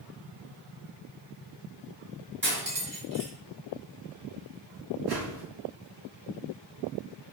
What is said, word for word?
(no speech)